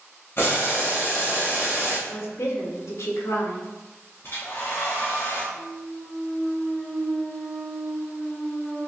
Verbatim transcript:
Most bitterly did she cry.